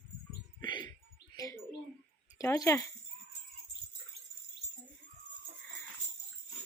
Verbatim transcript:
Chó chưa?